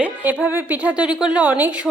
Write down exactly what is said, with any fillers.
এভাবে পিঠা তৈরি করলে অনেক